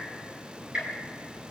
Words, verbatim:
(no speech)